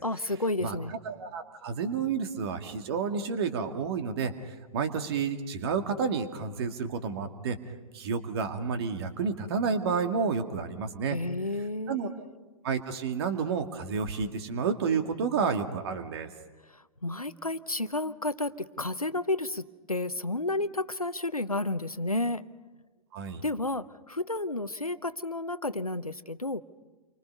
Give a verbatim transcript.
あ、すごいでまあ、すね。ただ、風邪のウイルスは非常に種類が多いので、毎年違う方に感染することもあって、記憶があんまり役に立たない場合もよくありますへね。なので、え。毎年何度も風邪をひいてしまうということがよくあるんです。毎回違う方って、風邪のウイルスってそんなにたくさん種類があるんですね。はい。では、普段の生活の中でなんですけど、